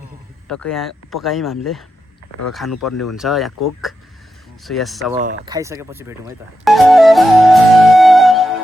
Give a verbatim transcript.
टक्कै यहाँ पकायौँ हामीले, अब खानुपर्ने हुन्छ यहाँ कोक। सो यस, अब खाइसकेपछि भेटौँ है त।